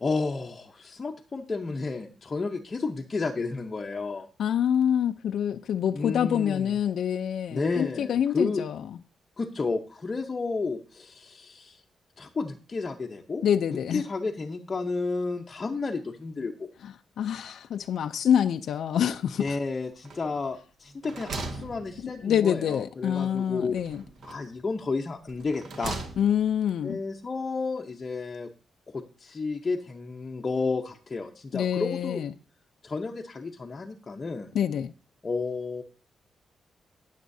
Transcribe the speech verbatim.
어 스마트폰 때문에 저녁에 계속 늦게 자게 되는 거예요. 아 그럴 그 뭐 보다 음. 보면은 네 끊기가 네. 그 힘들죠. 그쵸. 그래서 자꾸 늦게 자게 되고 네네네. 늦게 자게 되니까는 다음날이 또 힘들고. 아 정말 악순환이죠. 예. 진짜, 진짜 그냥 악순환의 시작인 거예요. 네네네. 그래 아 가지고 네. '아 이건 더 이상 안 되겠다.' 음. 그래서 이제 고치게 된 것 같아요. 진짜 그러고도 네. 저녁에 자기 전에 하니까는 네네. 어